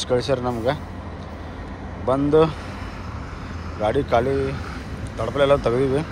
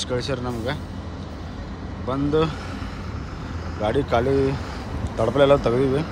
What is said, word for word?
ಕಳಿಸ್ಯಾರ ನಮ್ಗೆ. ಬಂದು ಗಾಡಿ ಖಾಲಿ ತಡಪಲೆಲ್ಲ ತೆಗ್ದೀವಿ.